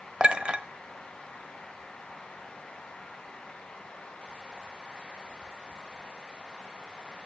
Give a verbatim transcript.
(no speech)